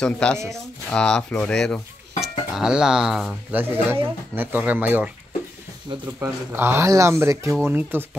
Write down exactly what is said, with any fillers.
Son tazas. Ah, florero. ¡Hala! Gracias, gracias. Neto Remayor. Otro pan de zapatos. ¡Hala, hombre! ¡Qué bonitos!